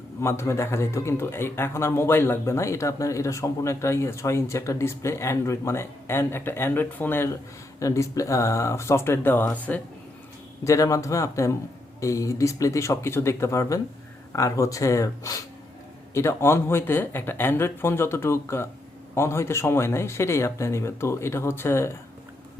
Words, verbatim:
মাধ্যমে দেখা যেত, কিন্তু এখন আর মোবাইল লাগবে না। এটা আপনার এটা সম্পূর্ণ একটা ছয় ইঞ্চি একটা ডিসপ্লে, অ্যান্ড্রয়েড মানে একটা অ্যান্ড্রয়েড ফোনের ডিসপ্লে সফটওয়্যার দেওয়া আছে, যেটার মাধ্যমে আপনি এই ডিসপ্লেতেই সব কিছু দেখতে পারবেন। আর হচ্ছে এটা অন হইতে একটা অ্যান্ড্রয়েড ফোন যতটুকু অন হইতে সময় নেয় সেটাই আপনি নেবেন। তো এটা হচ্ছে